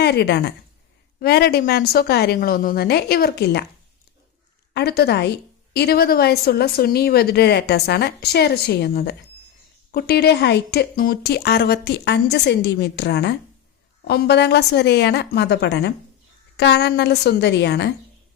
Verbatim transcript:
മാരീഡാണ്. വേറെ ഡിമാൻഡ്സോ കാര്യങ്ങളോ ഒന്നും തന്നെ ഇവർക്കില്ല. അടുത്തതായി ഇരുപത് വയസ്സുള്ള സുന്നി യുവതിയുടെ ഡാറ്റാസാണ് ഷെയർ ചെയ്യുന്നത്. കുട്ടിയുടെ ഹൈറ്റ് നൂറ്റി അറുപത്തി അഞ്ച് സെൻറ്റിമീറ്ററാണ്. ഒമ്പതാം ക്ലാസ് വരെയാണ് മതപഠനം. കാണാൻ നല്ല സുന്ദരിയാണ്.